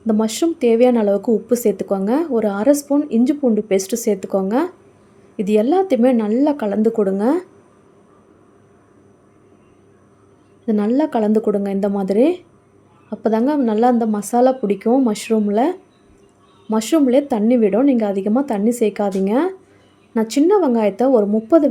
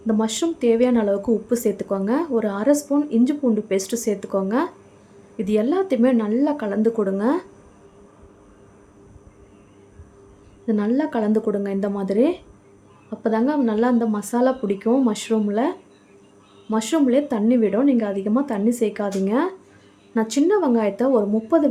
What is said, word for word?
இந்த மஷ்ரூம் தேவையான அளவுக்கு உப்பு சேர்த்துக்கோங்க. ஒரு அரை ஸ்பூன் இஞ்சி பூண்டு பேஸ்ட்டு சேர்த்துக்கோங்க. இது எல்லாத்தையுமே நல்லா கலந்து கொடுங்க. இது நல்லா கலந்து கொடுங்க இந்த மாதிரி. அப்போ தாங்க நல்லா அந்த மசாலா பிடிக்கும் மஷ்ரூமில். மஷ்ரூம்லேயே தண்ணி விடும், நீங்கள் அதிகமாக தண்ணி சேர்க்காதீங்க. நான் சின்ன வெங்காயத்தை ஒரு முப்பது